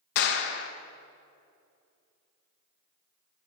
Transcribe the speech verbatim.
(no speech)